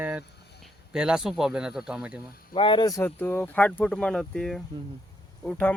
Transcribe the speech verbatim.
પહેલા શું પ્રોબ્લેમ હતો ટોમેટીમાં? વાયરસ હતું, ફાટફૂટ પણ હતી, ઉઠા